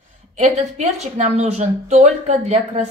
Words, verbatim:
Этот перчик нам нужен только для красоты.